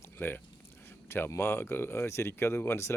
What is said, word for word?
അല്ലേ? പക്ഷെ അമ്മ ശരിക്കും അത് മനസ്സിലാക്കി